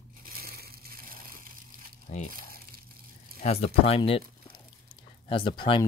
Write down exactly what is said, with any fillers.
It has the prime knit, has the prime